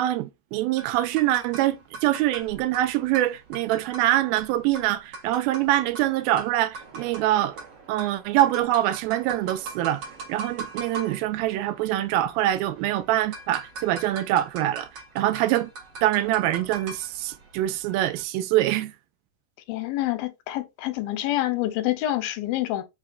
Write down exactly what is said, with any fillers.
啊，你你考试呢？你在教室里，你跟他是不是那个传答案呢？作弊呢？然后说你把你的卷子找出来，那个，嗯，要不的话我把全班卷子都撕了。然后那个女生开始还不想找，后来就没有办法，就把卷子找出来了。然后他就当人面把人卷子撕，就是撕的稀碎。天呐，他他他怎么这样？我觉得这种属于那种